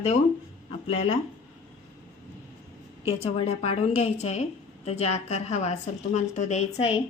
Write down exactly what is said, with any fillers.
देऊन आपल्याला याच्या वड्या पाडून घ्यायच्या आहे। तर जे आकार हवा असेल तुम्हाला तो द्यायचा आहे।